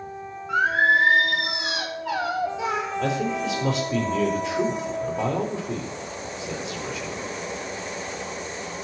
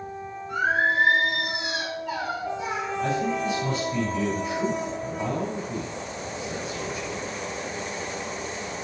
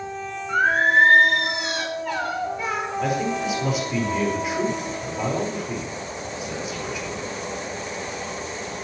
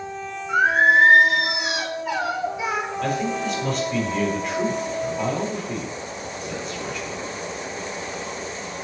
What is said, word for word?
I think this must be near the truth, a biography, said Sir Richmond.